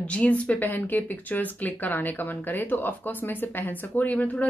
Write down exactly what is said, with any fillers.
Jeans पे पहन के पिक्चर्स क्लिक कराने का मन करे तो ऑफकोर्स मैं इसे पहन सकूँ। और ये मैंने थोड़ा